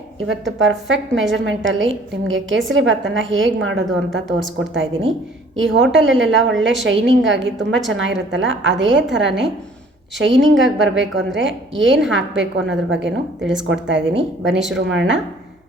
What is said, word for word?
ಇವತ್ತು ಪರ್ಫೆಕ್ಟ್ ಮೆಜರ್ಮೆಂಟಲ್ಲಿ ನಿಮಗೆ ಕೇಸರಿ ಬಾತನ್ನು ಹೇಗೆ ಮಾಡೋದು ಅಂತ ತೋರಿಸ್ಕೊಡ್ತಾ ಇದ್ದೀನಿ. ಈ ಹೋಟೆಲಲ್ಲೆಲ್ಲ ಒಳ್ಳೆ ಶೈನಿಂಗ್ ಆಗಿ ತುಂಬ ಚೆನ್ನಾಗಿರುತ್ತಲ್ಲ, ಅದೇ ಥರನೇ ಶೈನಿಂಗ್ ಆಗಿ ಬರಬೇಕು ಅಂದರೆ ಏನು ಹಾಕಬೇಕು ಅನ್ನೋದ್ರ ಬಗ್ಗೆನೂ ತಿಳಿಸ್ಕೊಡ್ತಾ ಇದ್ದೀನಿ. ಬನ್ನಿ ಶುರು ಮಾಡೋಣ.